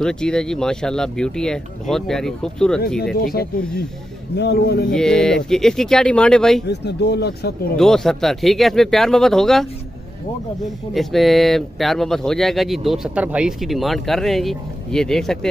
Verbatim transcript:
खूबसूरत चीज़ है जी, माशाल्लाह ब्यूटी है, बहुत प्यारी खूबसूरत चीज़ है। ठीक है, ये इसकी, इसकी क्या डिमांड है भाई? इसने दो लाख सत्तर दो सत्तर ठीक है, इसमें प्यार मोहब्बत होगा होगा बिल्कुल, इसमें प्यार मोहब्बत हो जाएगा जी। दो सत्तर भाई इसकी डिमांड कर रहे हैं जी, ये देख सकते हैं।